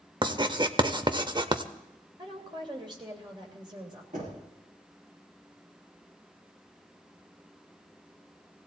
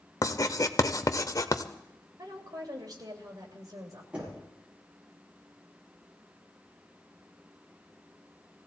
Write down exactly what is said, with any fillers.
I don't quite understand how that concerns us.